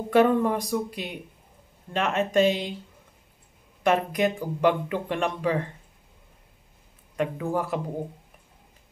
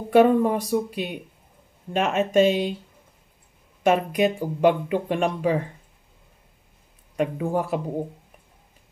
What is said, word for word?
karon mga suki, naatay target o bagdok na number. Tagduha ka buok.